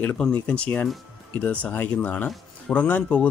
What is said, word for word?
എളുപ്പം നീക്കം ചെയ്യാൻ ഇത് സഹായിക്കുന്നതാണ്. ഉറങ്ങാൻ പോകുന്ന